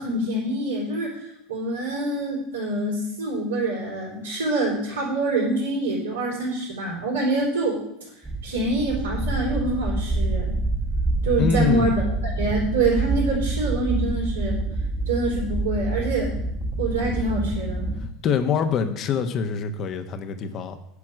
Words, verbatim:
很便宜，就是我们呃四五个人吃了，差不多人均也就二三十吧，我感觉就便宜划算又很好吃，就是在墨尔本，我感觉对他们那个吃的东西真的是真的是不贵，而且我觉得还挺好吃的。对，墨尔本吃的确实是可以的，它那个地方。